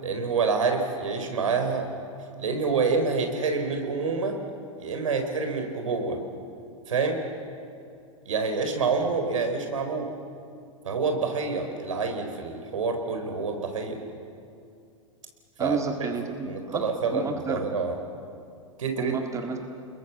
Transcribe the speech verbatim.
لأن هو لا عارف يعيش معاها، لأن هو يا إما هيتحرم من الأمومة يا إما هيتحرم من الأبوة، فاهم؟ يا هيعيش مع أمه يا هيعيش مع أبوه. فهو الضحية، العيل في الحوار كله هو الضحية. اه بالظبط، يعني إن هم الطلاق فعلا هم اكتر ظاهرة هم كترت. اكتر ناس